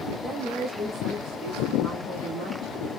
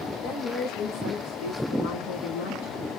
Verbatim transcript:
Then there is this excuse of my holy night.